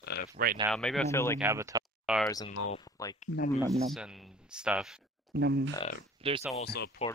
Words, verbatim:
uh, right now. Maybe I feel like avatars and little like no, no, no. and stuff. No. Uh, there's also a port.